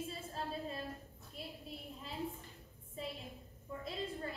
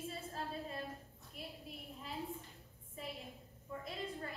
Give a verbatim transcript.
Jesus unto him, Get thee hence, Satan, for it is written,